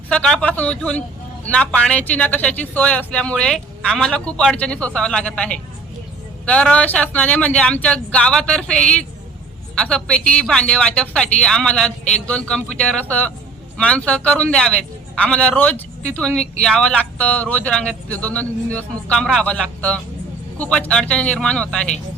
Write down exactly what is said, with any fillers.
सकाळपासून उठून ना पाण्याची ना कशाची सोय असल्यामुळे आम्हाला खूप अडचणी सोसावं लागत आहे। तर शासनाने म्हणजे आमच्या गावातर्फेही असं पेटी भांडे वाटपसाठी आम्हाला एक दोन कम्प्युटर असं माणसं करून द्यावेत। आम्हाला रोज तिथून यावं लागतं, रोज रांगेत दोन दोन दिवस मुक्काम राहावं लागतं, खूपच अडचणी निर्माण होत आहे।